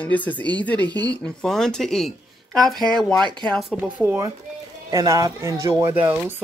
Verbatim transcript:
This is easy to heat and fun to eat. I've had White Castle before, and I've enjoyed those.